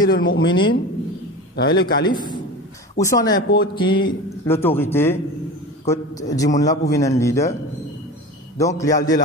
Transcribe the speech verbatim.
le mu'minin, le calife, ou soit n'importe qui l'autorité, quand dit mon là pour venir un leader, donc il y a